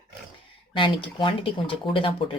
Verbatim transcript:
நான் இன்றைக்கி குவான்டிட்டி கொஞ்சம் கூட தான் போட்டிருக்கேன்.